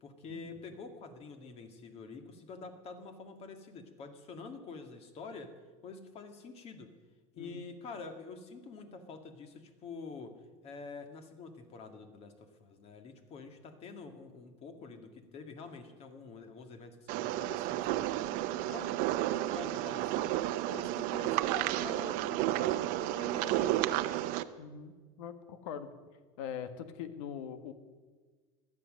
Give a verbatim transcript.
porque pegou o quadrinho do Invencível ali e conseguiu adaptar de uma forma parecida, tipo, adicionando coisas da história, coisas que fazem sentido. E, cara, eu sinto muita falta disso, tipo, é, na segunda temporada do The Last of Us, né? Ali, tipo, a gente tá tendo um, um pouco ali do que teve, realmente, tem algum, alguns eventos que são... Eu concordo. É, tanto que no... O...